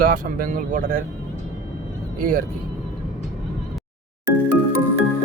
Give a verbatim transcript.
আসাম বেঙ্গল বর্ডারের এই আর কি।